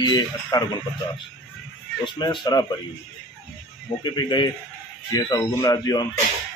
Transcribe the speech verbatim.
ये अट्ठारह उनपचास उसमें शराब भरी हुई है। मौके पे गए सी एस हुकुम राज जी और सब